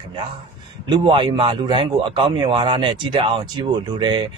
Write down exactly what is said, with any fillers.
ခင်ဗျာလူဘွားကြီးမှာလူတိုင်းကိုအကောင်းမြင်ဝါဒနဲ့ကြည်တတ်အောင်ကြည့်ဖို့လိုတယ်